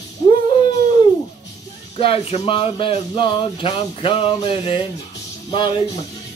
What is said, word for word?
Woo! Scratch your Molly, been a long time coming in. Molly.